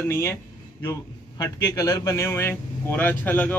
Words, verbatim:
नहीं है, जो हटके कलर बने हुए हैं, कोरा अच्छा लगा